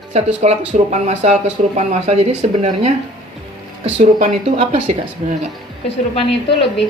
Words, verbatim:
Satu sekolah kesurupan massal, kesurupan massal. Jadi sebenarnya kesurupan itu apa sih Kak sebenarnya? Kesurupan itu lebih